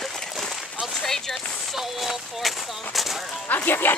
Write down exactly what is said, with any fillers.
I'll trade your soul for some. I'll give you